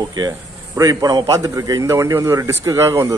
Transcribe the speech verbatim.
Okay bro, இப்போ நம்ம பார்த்துட்டு இருக்க இந்த வண்டி வந்து ஒரு டிஸ்க்குக்காக வந்தது.